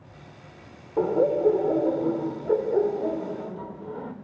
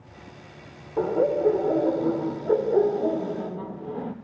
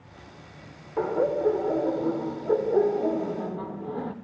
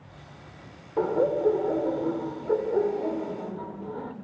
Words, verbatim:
(no speech)